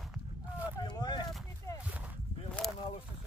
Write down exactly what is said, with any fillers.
Bilo je? Bilo je, malo su se